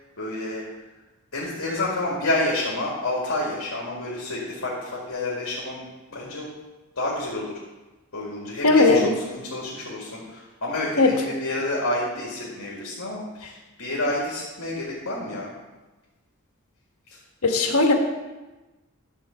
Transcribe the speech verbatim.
Böyle en, en azından tamam bir ay yaşama, altı ay yaşa ama böyle sürekli farklı farklı yerlerde yaşamam bence daha güzel olur olunca. Hem gezmiş evet. olursun, hem çalışmış olursun. Ama evet, evet. bir yere ait de hissetmeyebilirsin ama bir yere ait hissetmeye gerek var mı ya? Ya şöyle